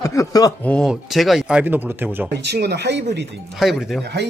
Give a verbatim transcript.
오, 제가 알비노 블루태고죠. 이 친구는 하이브리드입니다. 하이브리드요? 네, 하이...